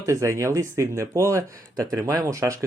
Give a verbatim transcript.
зайняли сильне поле та тримаємо шашки